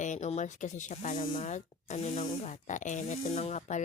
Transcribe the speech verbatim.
And umalis kasi siya para mag, ano ng bata. And ito na nga pala